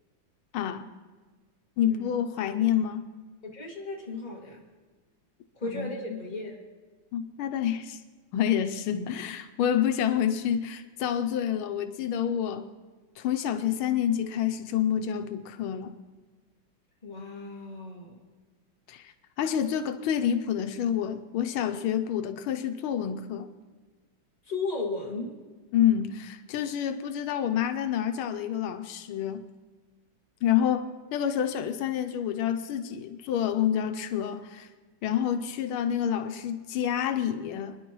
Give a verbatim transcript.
啊，你不怀念吗？我觉得现在挺好的呀，回去还得写哦，作业。嗯那倒也是，我也是，我也不想回去遭罪了。我记得我从小学三年级开始，周末就要补课了。哇哦，而且这个最离谱的是我，我小学补的课是作文课，作文，嗯，就是不知道我妈在哪儿找的一个老师，然后那个时候小学三年级我就要自己坐公交车，然后去到那个老师家里。